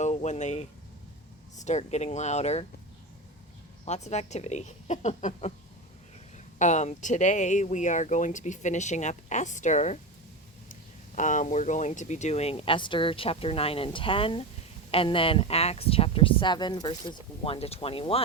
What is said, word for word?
when they start getting louder. Lots of activity. um, today we are going to be finishing up Esther. Um, we're going to be doing Esther chapter nine and ten, and then Acts chapter seven verses one to twenty-one.